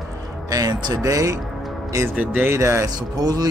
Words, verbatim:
And today is the day that supposedly